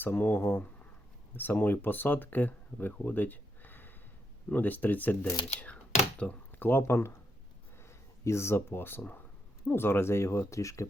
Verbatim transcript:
самого, самої посадки виходить ну, десь тридцять дев'ять. Тобто клапан із запасом. Ну, зараз я його трішки